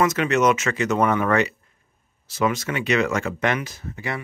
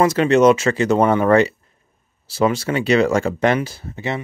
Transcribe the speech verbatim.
One's going to be a little tricky, the one on the right. So I'm just going to give it like a bend again.